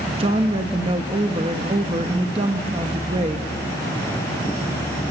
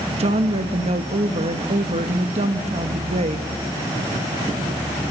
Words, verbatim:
John read them out over and over in a dumbfounded way.